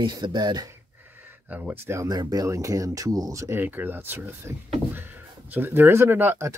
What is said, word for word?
Beneath the bed. Uh, what's down there? Baling can, tools, anchor, that sort of thing. So there isn't a, a